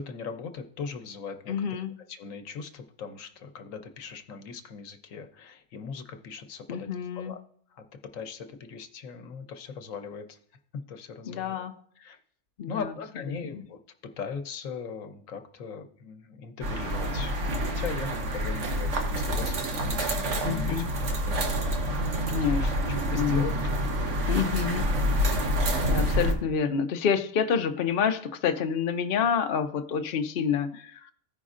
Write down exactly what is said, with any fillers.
это не работает, тоже вызывает некоторые Мгм. негативные чувства, потому что когда ты пишешь на английском языке и музыка пишется под эти слова, Мгм. а ты пытаешься это перевести, ну, это всё разваливает. Это всё разваливает. Да. Ну, а Да, так они абсолютно. вот пытаются, м, как-то, м, интегрировать. Хотя я довольно энтузиаст Мгм. Конечно, что-то Мгм. сделать. Мгм. Да, абсолютно верно. То есть я сь я тоже понимаю, что, кстати, н на меня, а, вот очень сильно